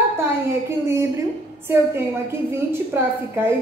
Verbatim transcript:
Tá em equilíbrio. Se eu tenho aqui vinte para ficar